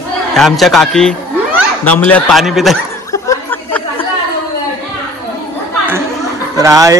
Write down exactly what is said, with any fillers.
आमच्या काकी नमल्यात पाणी पितात. तर हा